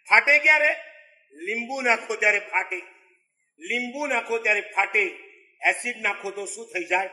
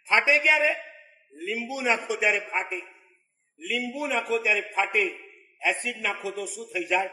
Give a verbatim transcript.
ફાટે ક્યારે? લીંબુ નાખો ત્યારે ફાટે, લીંબુ નાખો ત્યારે ફાટે, એસિડ નાખો તો શું થઈ જાય?